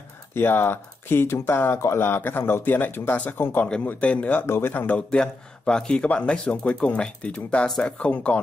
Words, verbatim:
thì à, khi chúng ta gọi là cái thằng đầu tiên ấy, chúng ta sẽ không còn cái mũi tên nữa đối với thằng đầu tiên. Và khi các bạn next xuống cuối cùng này thì chúng ta sẽ không còn